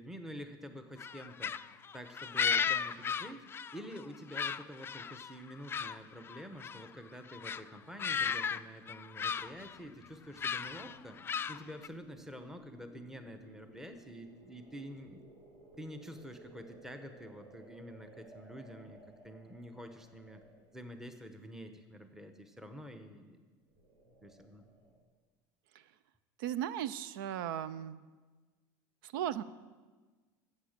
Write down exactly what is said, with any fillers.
ну или хотя бы хоть с кем-то, так, чтобы прямо дружить? Или у тебя вот это вот только сиюминутная проблема, что вот когда ты в этой компании, когда ты на этом мероприятии, ты чувствуешь себя неловко, но тебе абсолютно все равно, когда ты не на этом мероприятии, и, и ты, ты не чувствуешь какой-то тяготы вот именно к этим людям, и как-то не хочешь с ними взаимодействовать вне этих мероприятий, все равно и, и все равно. Ты знаешь, эм, сложно